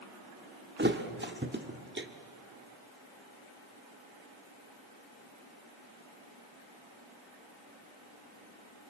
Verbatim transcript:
(no speech)